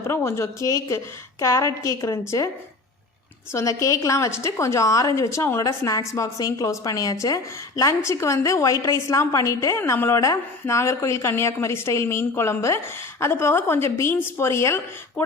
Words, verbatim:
அப்புறம் கொஞ்சம் கேக்கு carrot cake இருந்துச்சு. ஸோ அந்த கேக்லாம் வச்சுட்டு கொஞ்சம் ஆரஞ்சு வச்சு அவங்களோட ஸ்நாக்ஸ் பாக்ஸையும் க்ளோஸ் பண்ணியாச்சு. லஞ்சுக்கு வந்து ஒயிட் ரைஸ்லாம் பண்ணிவிட்டு நம்மளோட நாகர்கோவில் கன்னியாகுமரி ஸ்டைல் மீன் குழம்பு, அது போக கொஞ்சம் பீன்ஸ் பொரியல், கூட